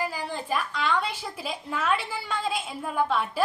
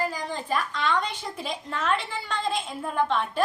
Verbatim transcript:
എന്താന്ന് വെച്ചാൽ ആവേശത്തിലെ നാടിനന്മകനെ എന്നുള്ള പാട്ട്